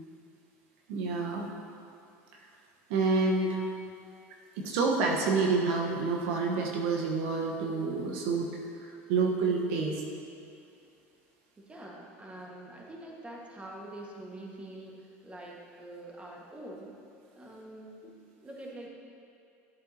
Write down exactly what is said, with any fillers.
Yeah, and it's so fascinating how you know foreign festivals evolve to suit local taste. Yeah, and I think like that's how they slowly feel like uh, our own. Um, Look at like